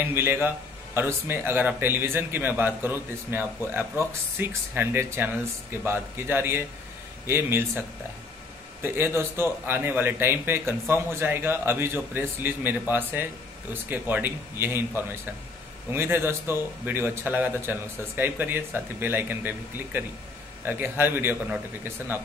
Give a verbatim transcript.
मिलेगा। और उसमें अगर आप टेलीविजन की मैं बात करूं तो इसमें आपको अप्रोक्स सिक्स हंड्रेड चैनल्स की बात की जा रही है, ये मिल सकता है। तो ये दोस्तों आने वाले टाइम पे कंफर्म हो जाएगा। अभी जो प्रेस रिलीज मेरे पास है तो उसके अकॉर्डिंग यही इन्फॉर्मेशन। उम्मीद है दोस्तों वीडियो अच्छा लगा तो चैनल को सब्सक्राइब करिए, साथ ही बेल आइकन पे भी क्लिक करिए ताकि हर वीडियो का नोटिफिकेशन आप